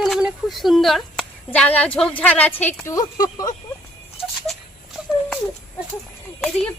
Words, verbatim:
মানে খুব সুন্দর জায়গা, ঝোপঝাড় আছে একটু। এদিকে